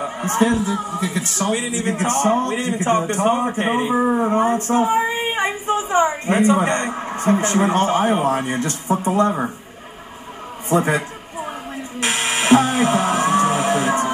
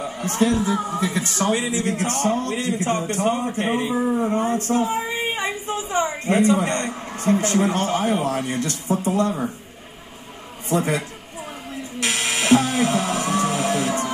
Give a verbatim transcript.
Instead, you could consult. We didn't even talk. We didn't even talk this over, Katie. I'm sorry. I'm so sorry. That's okay. She went all Iowa on you and just flip the lever. Flip it.